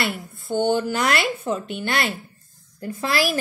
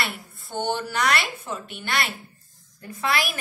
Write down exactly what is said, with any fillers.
four nine forty-nine. Then finally